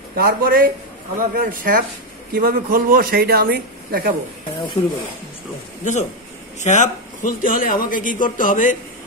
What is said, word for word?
তারপরে আমাকে শ্যাপ কিভাবে খুলবো সেইটা আমি দেখাবো। শুরু করবো। বুঝছো, শ্যাপ খুলতে হলে আমাকে কি করতে হবে,